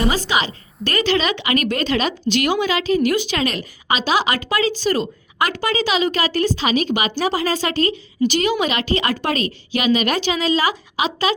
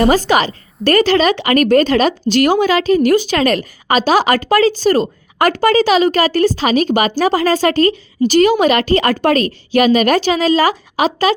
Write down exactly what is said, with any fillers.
नमस्कार. देधडक आणि बेधडक Jio Marathi news channel आता आटपाडीत सुरू. आटपाडी तालुक्यातील स्थानिक बातम्या पाहण्यासाठी जिओ मराठी आटपाडी या नव्या चॅनलला आत्ताच